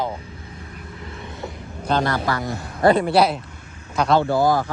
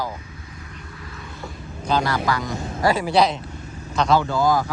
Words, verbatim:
ข้าวนาปังเอ้ยไม่ใช่ถ้าเข้าดอ